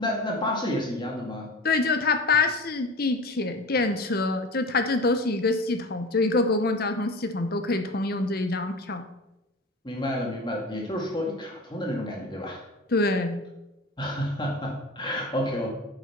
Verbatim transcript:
那那巴士也是一样的吗？对，就它巴士、地铁、电车，就它这都是一个系统，就一个公共交通系统都可以通用这一张票。明白了明白了，也就是说一卡通的那种感觉，对吧？对。OK OK。